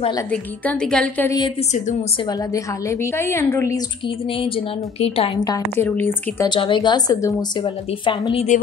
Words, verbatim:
ਵਾਲਾ ਦੇ ਗੀਤਾਂ ਦੀ ਗੱਲ ਕਰੀਏ ਤੇ ਸਿੱਧੂ ਮੂਸੇਵਾਲਾ ਦੇ ਹਾਲੇ ਵੀ ਕਈ ਅਨਰਿਲੀਜ਼ਡ ਗੀਤ ਨੇ ਜਿਨ੍ਹਾਂ ਨੂੰ ਕਿ ਟਾਈਮ ਟਾਈਮ ਤੇ ਰਿਲੀਜ਼ ਕੀਤਾ ਜਾਵੇਗਾ। ਸਿੱਧੂ ਮੂਸੇਵਾਲਾ ਦੀ ਫੈਮਿਲੀ ਦੇ